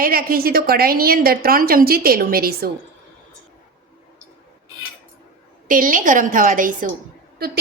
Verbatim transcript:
કઢાઈ રાખી છે તો કઢાઈની અંદર ત્રણ ચમચી તેલ ઉમેરીશું. તેલને ગરમ થવા દઈશું.